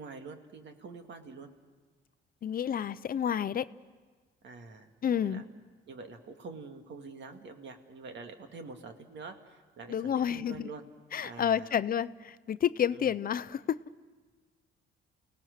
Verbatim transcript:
ngoài luôn, kinh doanh không liên quan gì luôn? Mình nghĩ là sẽ ngoài đấy. À, như vậy Ừm, là như vậy là cũng không không dính dáng tới âm nhạc, như vậy là lại có thêm một sở thích nữa là cái đúng sở thích rồi. kinh doanh luôn. Ờ, À, chuẩn luôn. Mình thích kiếm tiền ừm. mà.